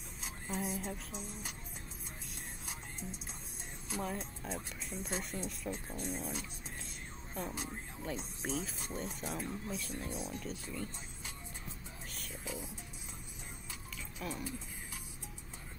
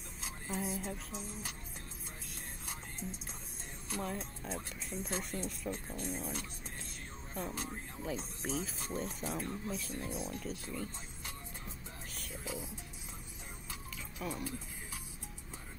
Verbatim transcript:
I have some, my, I have some personal stuff going on, um, like beef with, um, Mason Lego one two three, so, um,